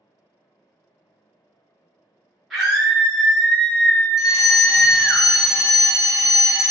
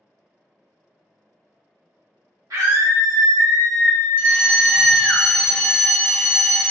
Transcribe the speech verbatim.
(no speech)